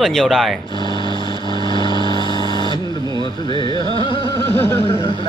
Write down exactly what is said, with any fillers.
là nhiều đài.